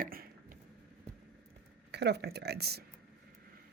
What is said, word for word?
cut off my threads.